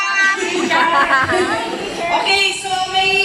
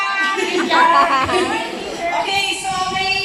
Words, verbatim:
Okay, so may